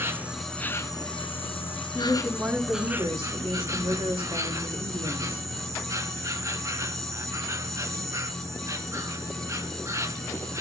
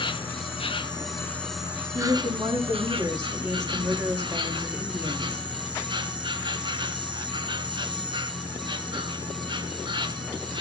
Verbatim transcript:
He was one of the leaders against the murderous bands of Indians.